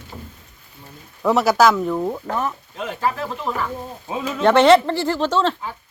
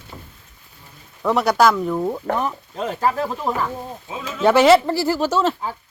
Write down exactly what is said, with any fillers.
เออมันกระต่ำอยู่เนาะเออจับเด้อประตูน่ะอย่าไปเฮ็ดมันสิถึงประตูน่ะ